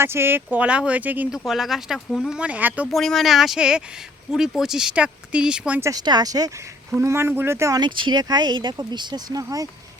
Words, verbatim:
আছে, কলা হয়েছে, কিন্তু কলা গাছটা হনুমান এত পরিমাণে আসে, কুড়ি পঁচিশটা তিরিশ পঞ্চাশটা আসে, হনুমানগুলোতে অনেক ছিঁড়ে খায়। এই দেখো, বিশ্বাস না হয়